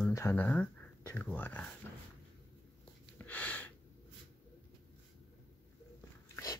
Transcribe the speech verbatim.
하나 들고 와라.